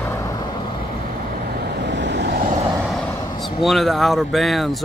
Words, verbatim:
It's one of the outer bands